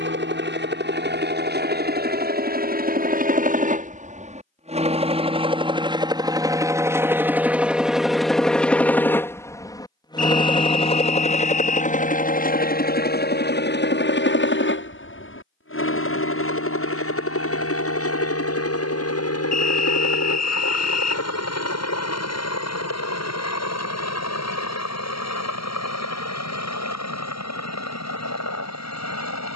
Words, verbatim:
(no speech)